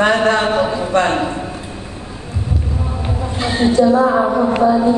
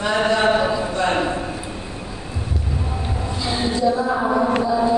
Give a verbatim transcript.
ماذا تطلبان؟ الجماعة الرهبانية.